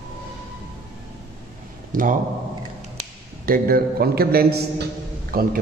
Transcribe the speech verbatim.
Now take the concave lens, concave